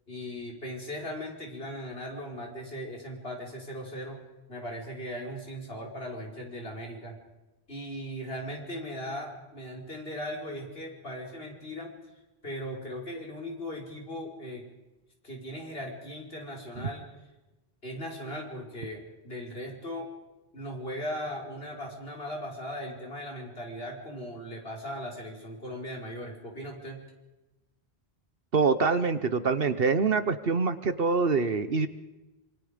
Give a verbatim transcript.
y pensé realmente que iban a ganarlo, más de ese, ese empate, ese cero cero me parece que hay un sinsabor para los hinchas del América. Y realmente me da, me da a entender algo y es que parece mentira, pero creo que el único equipo eh, que tiene jerarquía internacional es Nacional, porque del resto nos juega una, una mala pasada el tema de la mentalidad como le pasa a la selección Colombia de mayores. ¿Qué opina usted? Totalmente, totalmente. Es una cuestión más que todo de